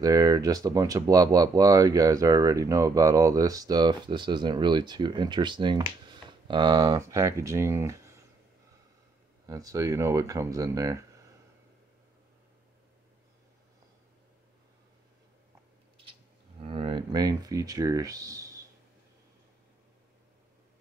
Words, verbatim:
They're just a bunch of blah, blah, blah. You guys already know about all this stuff. This isn't really too interesting. Uh, packaging. And so you know what comes in there. Alright, main features.